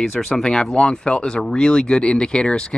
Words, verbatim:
These are something I've long felt is a really good indicator of skin